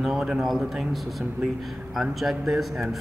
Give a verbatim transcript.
node and all the things. So simply uncheck this and